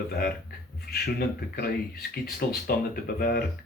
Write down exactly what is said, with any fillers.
bewerk, versoening te kry, skietstilstande te bewerk,